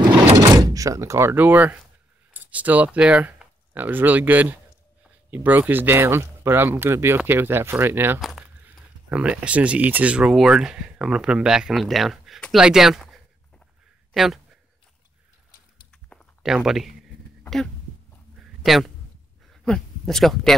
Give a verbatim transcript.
shutting the car door. Still up there. That was really good. He broke his down, but I'm going to be okay with that for right now. I'm gonna, as soon as he eats his reward, I'm going to put him back in the down. Lie down. Down. Down, buddy. Down. Down. Come on, let's go. Down.